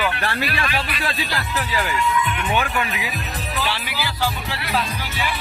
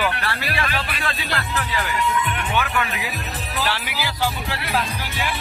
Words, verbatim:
ଦାମିକିଆ ସବୁଠୁ ଅଛି ପାଞ୍ଚ ଟଙ୍କିଆ ଭାଇ। ମୋର କ'ଣ ଟିକେ ଦାମିକିଆ ସବୁଠୁ ଅଛି ପାଞ୍ଚ ଟଙ୍କିଆ।